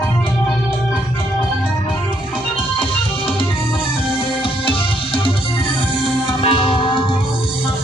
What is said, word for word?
(no speech)